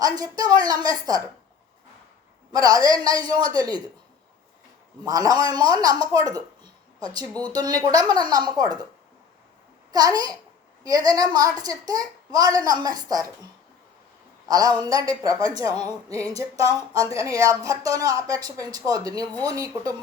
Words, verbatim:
అని చెప్తే వాళ్ళు నమ్మేస్తారు. మరి అదే నైజమో తెలియదు. మనమేమో నమ్మకూడదు, పచ్చి బూతుల్ని కూడా మనం నమ్మకూడదు. కానీ ఏదైనా మాట చెప్తే వాళ్ళు నమ్మేస్తారు. అలా ఉందండి ప్రపంచం. ఏం చెప్తాం? అందుకని ఎవరితోనూ ఆపేక్ష పెంచుకోవద్దు. నువ్వు నీ కుటుంబం